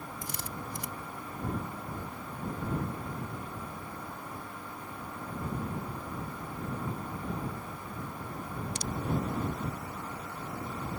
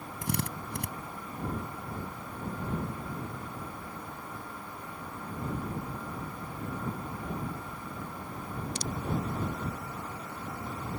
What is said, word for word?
(no speech)